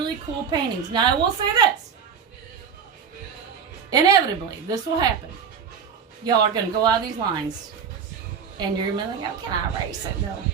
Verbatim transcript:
Really cool paintings. Now I will say this. Inevitably, this will happen. Y'all are going to go out of these lines. And you're going to be like, oh, can I erase it? No.